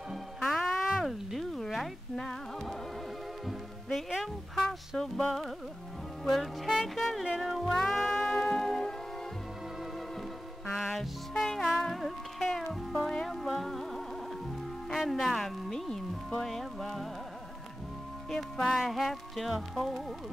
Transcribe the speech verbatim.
I'll do right now. The impossible will take a little while. I say I'll care forever, and I mean forever. If I have to hold